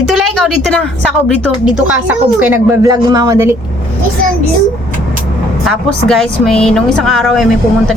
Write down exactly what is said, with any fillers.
Dito lang ikaw, dito na. Sakob, dito. Dito ka, sakob kayo. Nagba-vlog yung mga madali. Tapos guys, may nung isang araw ay may pumunta